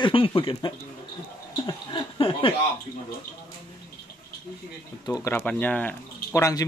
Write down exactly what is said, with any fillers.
Untuk kerapannya kurang sih.